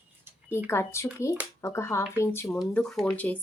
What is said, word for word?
ఈ ఖర్చుకి ఒక హాఫ్ ఇంచ్ ముందుకు ఫోల్డ్ చేసి